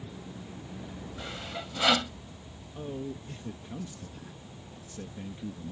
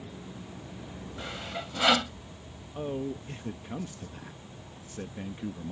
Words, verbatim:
Oh, if it comes to that, said Vancouver